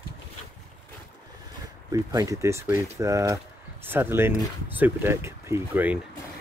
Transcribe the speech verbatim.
We painted this with uh, Sadolin Super Deck Pea Green.